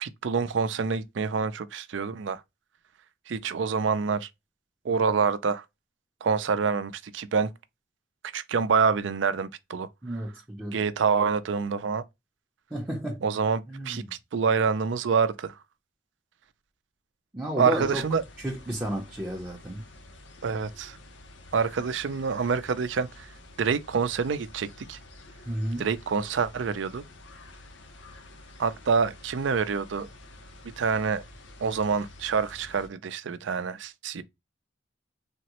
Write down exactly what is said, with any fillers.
Pitbull'un konserine gitmeyi falan çok istiyordum da. Hiç o zamanlar oralarda konser vermemişti ki ben küçükken bayağı bir dinlerdim Pitbull'u. Evet, biliyorum. G T A oynadığımda falan. O zaman bir Pitbull hayranlığımız vardı. Ya o da Arkadaşım çok da kült bir sanatçı ya zaten. evet. Arkadaşımla Amerika'dayken Drake konserine gidecektik. Hı hı. Drake konser veriyordu. Hatta kimle veriyordu? Bir tane o zaman şarkı çıkardıydı işte bir tane. Si-